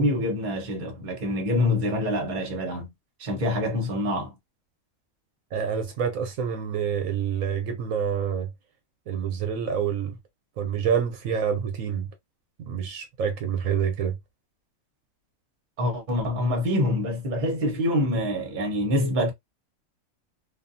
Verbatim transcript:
وجبنه شيدر، لكن الجبنه الموتزاريلا لا بلاش، ابعد عنها عشان فيها حاجات مصنعه. آه، انا سمعت اصلا ان الجبنه الموتزاريلا او البارميجان فيها بروتين، مش متاكد من حاجه زي كده. هم هم فيهم، بس بحس فيهم آه، يعني نسبه